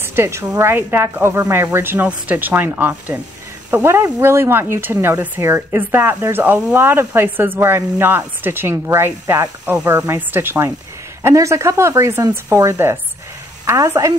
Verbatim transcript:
stitch right back over my original stitch line often. But what I really want you to notice here is that there's a lot of places where I'm not stitching right back over my stitch line. And there's a couple of reasons for this. As I'm